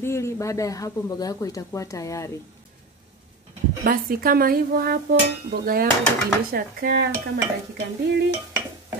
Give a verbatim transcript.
mbili. Baada ya hapo mboga yako itakuwa tayari. Basi kama hivyo hapo mboga yangu imeshakaa kama dakika mbili.